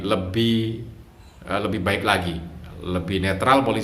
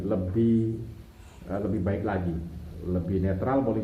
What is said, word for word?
lebih lebih baik lagi, lebih netral polisi